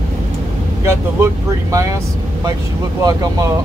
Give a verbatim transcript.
Got the Look Pretty mask, makes you look like I'm a